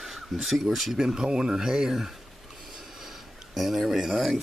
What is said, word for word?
and see where she's been pulling her hair and everything.